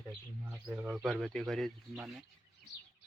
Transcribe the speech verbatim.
આપણે અગરબત્તી કરી જ મને